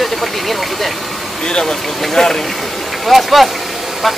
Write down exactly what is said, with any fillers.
Cepat dingin maksudnya? Tidak mas, buat menyaring. Bos, bos.